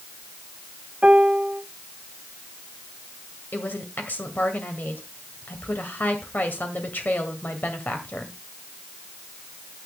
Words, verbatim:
It was an excellent bargain I made. I put a high price on the betrayal of my benefactor.